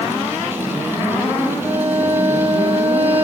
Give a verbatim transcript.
(no speech)